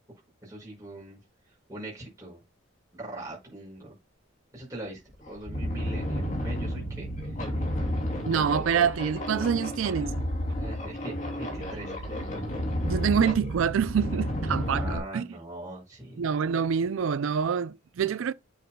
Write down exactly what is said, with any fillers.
Uf, eso sí fue un, un éxito ratungo. Eso te lo viste. O soy muy millennial. Ven, yo soy qué. No, espérate, ¿cuántos años tienes? veintitrés. Yo tengo veinticuatro. Tampoco. Ah, no, sí. No, es lo mismo, no. Pues yo creo